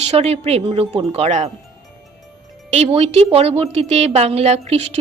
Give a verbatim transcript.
ঈশ্বরের প্রেম রোপণ করা। এই বইটি পরবর্তীতে বাংলা খ্রিস্টীয়